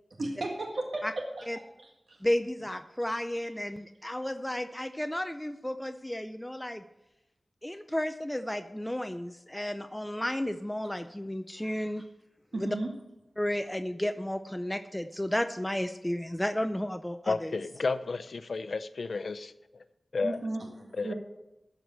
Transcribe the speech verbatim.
Babies are crying, and I was like, I cannot even focus here, you know, like in person is like noise, and online is more like you in tune with mm-hmm. the spirit and you get more connected. So that's my experience. I don't know about others. Okay, God bless you for your experience. Yeah. Mm-hmm. Yeah.